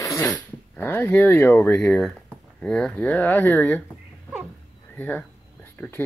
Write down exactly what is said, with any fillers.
I hear you over here. Yeah, yeah, I hear you. Yeah, Mister T.